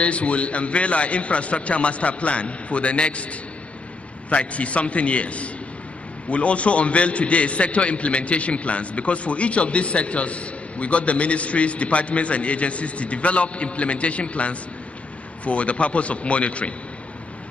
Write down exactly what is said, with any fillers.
will unveil our infrastructure master plan for the next thirty-something years. We'll also unveil today sector implementation plans, because for each of these sectors, we got the ministries, departments, and agencies to develop implementation plans for the purpose of monitoring.